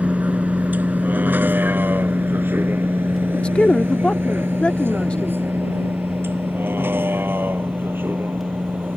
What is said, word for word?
Z kierunku Papler, na tym naszym.